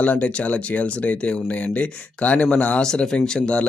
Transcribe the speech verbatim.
చాలా అంటే చాలా చేయాల్సినవి అయితే ఉన్నాయండి. కానీ మన ఆసరా పెన్షన్దారుల